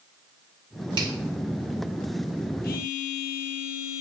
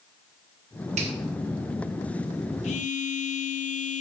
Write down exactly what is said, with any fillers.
(no speech)